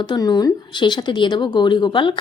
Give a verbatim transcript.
মতো নুন, সেই সাথে দিয়ে দেবো গৌরী গোপাল